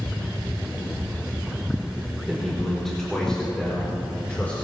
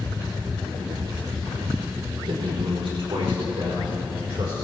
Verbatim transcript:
If he moves twice down, trust